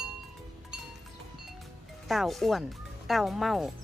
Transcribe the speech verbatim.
เต่าอ้วนเต่าเมา